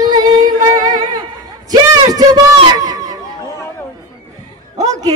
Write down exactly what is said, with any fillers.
Cheers to one. Okay.